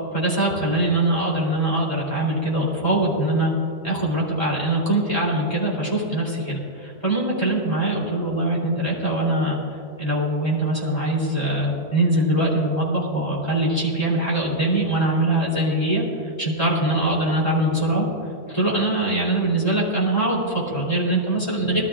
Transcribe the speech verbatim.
فده سبب خلّاني إن أنا أقدر إن أنا أقدر أتعامل كده وأتفاوض إن أنا آخُد مرتّب أعلى، لإن أنا قيمتي أعلى من كده، فشُفت نَفْسي كده. فالمهم اتكلّمت معاه قُلت له والله واحد، اتنين، تلاتة وأنا لو أنت مثلًا عايز ننزل دلوقتي من المطبخ وأخلّي الchef يعمل حاجة قُدّامي وأنا أعملها زي هي عشان تعرف إن أنا أقدر إن أنا أتعلّم بسرعة. قُلت له أنا يعني أنا بالنسبة لك أنا هاقعد فترة، غير إن أنت مثلًا ده غير